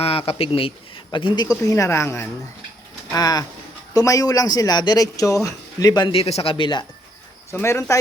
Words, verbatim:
uh, kapigmate, pag hindi ko to hinarangan, ah, tumayo lang sila, diretso, liban dito sa kabila. So, mayroon tayo